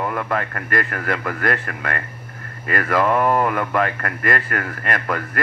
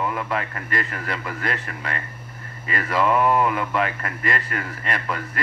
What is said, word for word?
All about conditions and position, man. It's all about conditions and position.